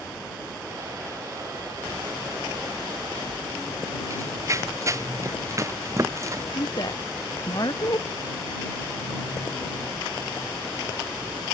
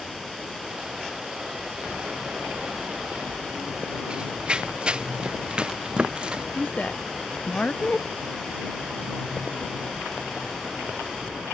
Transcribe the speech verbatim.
Who's that? Margaret?